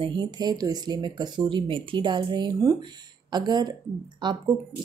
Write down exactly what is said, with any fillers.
नहीं थे तो इसलिए मैं कसूरी मेथी डाल रही हूँ। अगर आपको